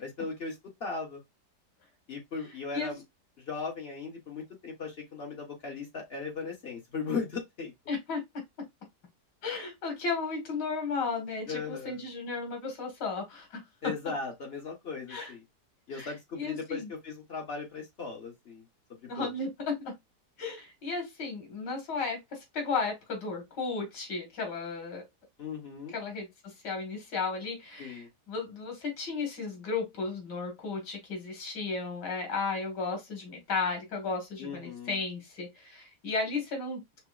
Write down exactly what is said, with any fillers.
mas pelo que eu escutava. E, por, e eu era yes. jovem ainda, e por muito tempo eu achei que o nome da vocalista era Evanescence, por muito tempo. O que é muito normal, né? Tipo, uhum. o Sandy Júnior numa pessoa só. Exato, a mesma coisa, assim. E eu só descobri assim, depois que eu fiz um trabalho pra escola, assim, sobre punk. E assim, na sua época, você pegou a época do Orkut, aquela... Uhum. aquela rede social inicial ali, Sim. você tinha esses grupos no Orkut que existiam, é, ah, eu gosto de Metallica, eu gosto de Evanescence, uhum. e ali você não